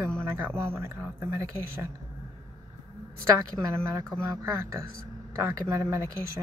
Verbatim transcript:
And when I got well, when I got off the medication. It's documented medical malpractice. Documented medication